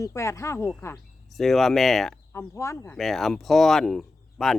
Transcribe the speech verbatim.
แปดห้าหกค่ะชื่อว่าแม่อัมพรค่ะแม่อัมพรบ้าน